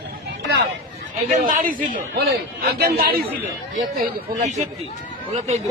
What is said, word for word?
একজন দাড়ি ছিল বলে একজন দাড়ি ছিল